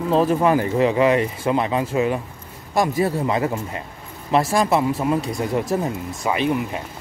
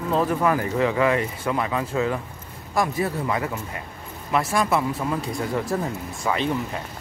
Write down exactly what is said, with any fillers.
咁攞咗翻嚟，佢又梗係想賣翻出去啦。啊，唔知佢賣得咁平，賣三百五十蚊，其實就真係唔使咁平。